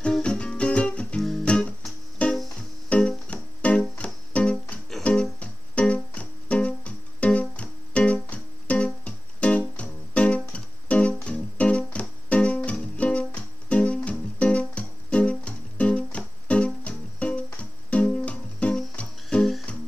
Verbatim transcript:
(no speech)